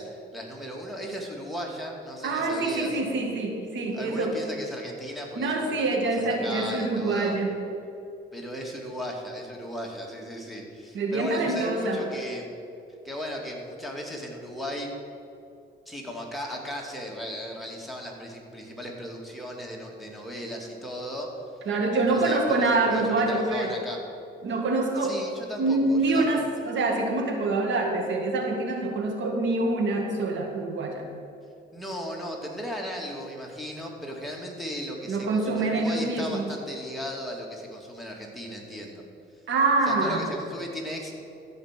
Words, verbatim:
las número uno. Ella es uruguaya, no sé Ah, si sí, sí, sí, sabías. sí, sí, sí, Algunos eso. piensan que es argentina No, porque sí, ella es, nació ella es acá y todo. uruguaya. Pero es uruguaya, es uruguaya, sí, sí, sí. De Pero tierra bueno, sucede mucho lechosa. que, que bueno, que muchas veces en Uruguay, sí, como acá, acá se re- realizaban las princi- principales producciones de, no- de novelas y todo, Claro, yo no pasa que conozco con los nada, no uruguayos te que vayas a trabajaban creer. acá. No Sí, yo conozco tampoco, yo ni unas, tampoco. o sea, así como te puedo hablar de series argentinas, no conozco ni una sola uruguaya. No, no, tendrán algo, me imagino, pero generalmente lo que No se consume en consumen ellos Uruguay está mismos. bastante ligado a lo que se consume en Argentina, entiendo. O sea, todo lo que se Ah, consume tiene ex-